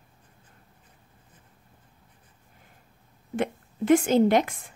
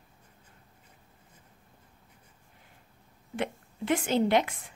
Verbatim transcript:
The, this index